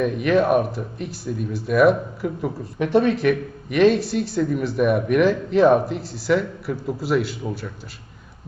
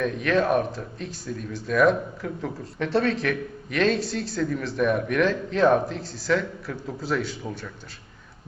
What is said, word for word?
y artı x dediğimiz değer kırk dokuz. Ve tabii ki y eksi x dediğimiz değer bire, y artı x ise kırk dokuza eşit olacaktır.